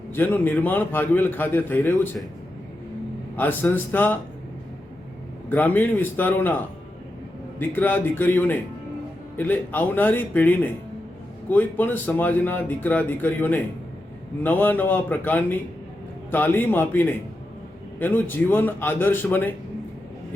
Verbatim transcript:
જેનું નિર્માણ ફાગવેલ ખાતે થઈ રહ્યું છે. આ સંસ્થા ગ્રામીણ વિસ્તારોના દીકરા દીકરીઓને એટલે આવનારી પેઢીને કોઈ પણ સમાજના દીકરા દીકરીઓને નવા નવા પ્રકારની તાલીમ આપીને એનું જીવન આદર્શ બને,